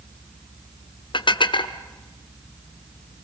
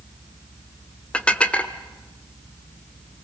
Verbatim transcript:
(no speech)